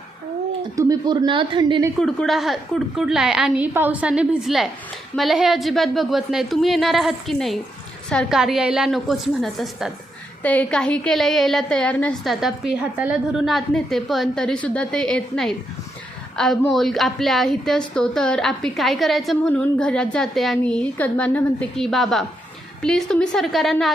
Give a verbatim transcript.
तुम्ही पूर्ण थंडीने कुडकुडा कुडकुडलाय आणि पावसाने भिजलाय. मला हे अजिबात बघवत नाही. तुम्ही येणार आहात की नाही? सरकार यायला नकोच म्हणत असतात. ते काही केलं यायला तयार नसतात. आपली हाताला धरून आत नेते पण तरीसुद्धा ते येत नाहीत. मोल आपल्या इथे असतो तर आपली काय करायचं म्हणून घरात जाते आणि कदमांना म्हणते की बाबा प्लीज तुम्ही सरकारांना